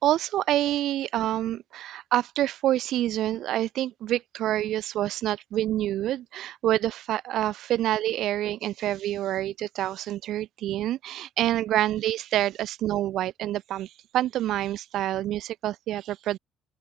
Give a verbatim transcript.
Also, I um after four seasons, I think Victorious was not renewed, with the fa- uh, finale airing in February twenty thirteen, and Grande starred as Snow White in the pant- pantomime-style musical theater production.